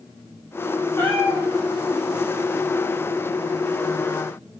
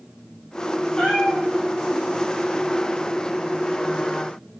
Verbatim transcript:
(no speech)